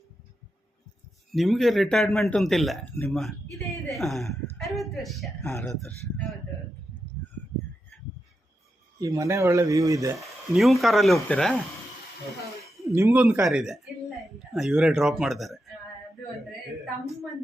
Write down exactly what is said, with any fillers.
ನಿಮಗೆ ರಿಟೈರ್ಮೆಂಟ್ ಅಂತಿಲ್ಲ ನಿಮ್ಮ? ಇದೆ ಇದೆ. ಅರವತ್ತು ವರ್ಷ. ಅರವತ್ತು ವರ್ಷ. ಹೌದು. ಈ ಮನೆ ಒಳ್ಳೆ ವ್ಯೂ ಇದೆ. ನೀವು ಕಾರಲ್ಲಿ ಹೋಗ್ತೀರಾ? ನಿಮಗೊಂದು ಕಾರ್ ಇದೆ? ಇವರೇ ಡ್ರಾಪ್ ಮಾಡ್ತಾರೆ.